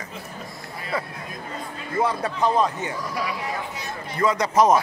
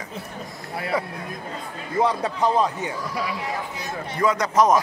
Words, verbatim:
I am the leader. You are the power here. You are the power.